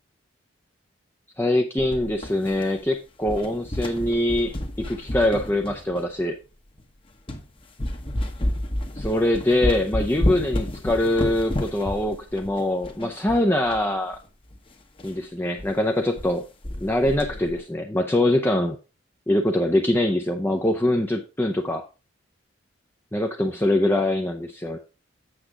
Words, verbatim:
最近ですね、結構温泉に行く機会が増えまして、私。それで、まあ、湯船に浸かることは多くても、まあ、サウナにですね、なかなかちょっと慣れなくてですね、まあ、長時間いることができないんですよ。まあ、ごふん、じゅっぷんとか、長くてもそれぐらいなんですよ。